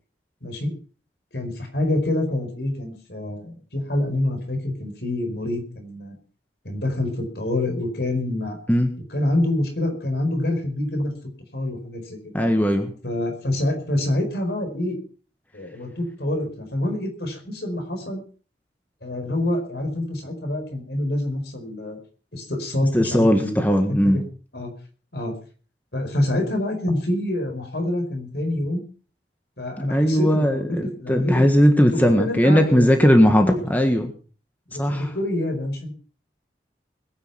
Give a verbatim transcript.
ماشي، كان في حاجة كده، كانت إيه، كان في في حلقة منه أنا فاكر، كان في مريض كان كان دخل في الطوارئ، وكان مع امم. وكان عنده مشكلة، كان عنده جرح كبير جدا في الطحال وحاجات زي كده. ايوه ايوه. ف- فسا... فساعتها بقى إيه، آه، ودوه الطوارئ بتاع، فالمهم إيه التشخيص اللي حصل. آه، هو عارف أنت ساعتها بقى كان قالوا لازم يحصل آه، استئصال مش عارف استئصال في لل- في الطحال. الحتة دي. امم. اه اه ف- فساعتها بقى كان في محاضرة، كان تاني يوم. فأنا حسيت ايوه. لما قلت انت لما أنت حاسس ان انت الدكتور بتسمع إياد، أنت كأنك عارفه مذاكر الدكتور المحاضرة. إياد. ايوه. بالظبط، صح. الدكتور إياد، أنا مش